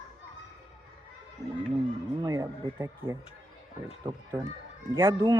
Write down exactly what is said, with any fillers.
Ну, я би таке. Тобто, я думаю,